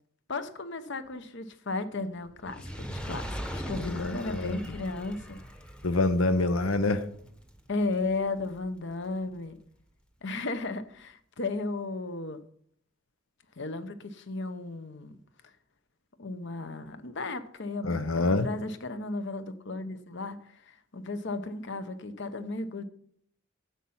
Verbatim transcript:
Posso começar com Street Fighter, né? O clássico dos clássicos, que eu joguei quando era bem criança. Do Van Damme lá, né? É, do Van Damme. Tem o... Eu lembro que tinha um... Uma... Na época, ia muito Tempo Aham. atrás, acho que era na novela do Clone, sei lá. O pessoal brincava que cada mergulho